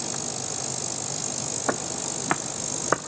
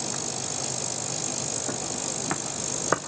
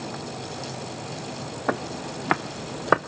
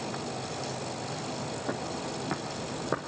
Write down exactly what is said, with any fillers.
(no speech)